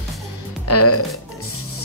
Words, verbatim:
Euh,